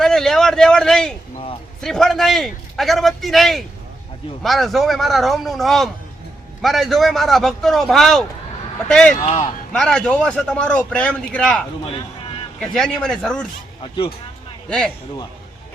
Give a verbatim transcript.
લેવાડ દેવાડ નહીં, શ્રીફળ નહીં, અગરબત્તી નહીં. મારે જોવે મારા રોમ નું નામ, મારે જોવે મારા ભક્તો નો ભાવ. પટેલ મારા જોવો છે તમારો પ્રેમ દીકરા કે જેની મને જરૂર છે.